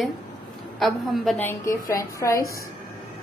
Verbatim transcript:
अब हम बनाएंगे फ्रेंच फ्राइज।